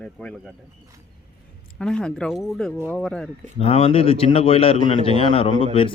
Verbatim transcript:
கோயிலை காட்டு. ஆனால் க்ரௌடு ஓவராக இருக்குது. நான் வந்து இது சின்ன கோயிலாக இருக்குன்னு நினச்சேங்க, ஆனால் ரொம்ப பெருசு.